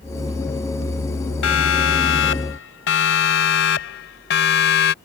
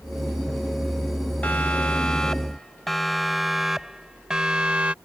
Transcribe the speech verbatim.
(no speech)